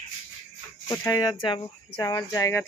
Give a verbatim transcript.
কোথায় আর যাবো, যাওয়ার জায়গা